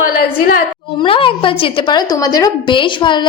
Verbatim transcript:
লাগছিল। তোমরাও একবার যেতে পারো, তোমাদেরও বেশ ভালো